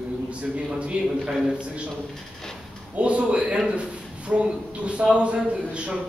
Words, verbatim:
Sergei Matveyev and High Life Session. Also, and from two thousand,